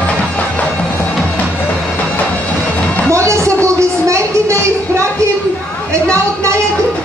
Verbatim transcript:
Моля се, аплодисментите изпратим една от най-